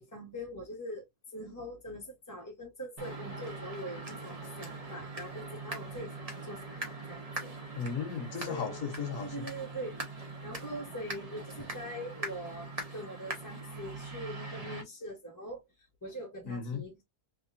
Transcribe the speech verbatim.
方便我就是之后真的是找一份正式的工作的时候，我有这种想法，然后就知道我自己想要做什么这样子。嗯，这是好事，这是好事。对对对。然后所以我就是在我跟我的上司去那个面试的时候，我就有跟他提。嗯